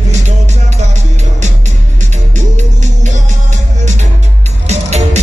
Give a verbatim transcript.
(no speech)